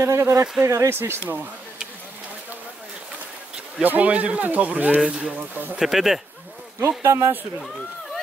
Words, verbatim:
Ne kadar aklı karayı seçtin ama. Yapamayınca bütün taburu sürdürüyorlar falan. Tepede. Yok lan ben süründürüyorum.